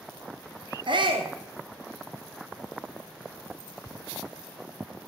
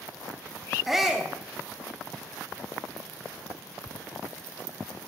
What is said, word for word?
Hey!